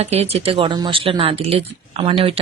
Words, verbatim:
যেতে গরম মশলা না দিলে মানে ওইটা